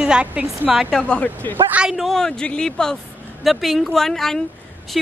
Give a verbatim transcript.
She's acting smart about it. But I know Jigglypuff, the pink one, and